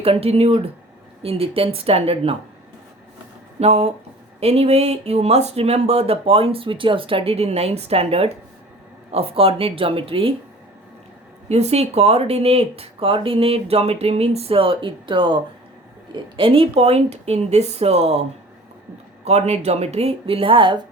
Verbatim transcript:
Continued in the tenth standard now. Now, anyway, you must remember the points which you have studied in ninth standard of coordinate geometry. You see, coordinate, coordinate geometry means uh, it uh, any point in this uh, coordinate geometry will have